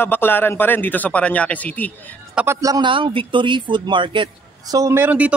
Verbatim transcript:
Baclaran pa rin dito sa Parañaque City. Tapat lang ng Victory Food Market. So meron dito